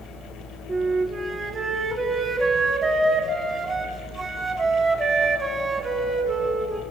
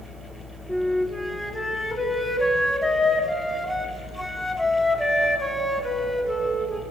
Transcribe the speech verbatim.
(no speech)